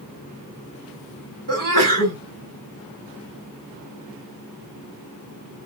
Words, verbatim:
(no speech)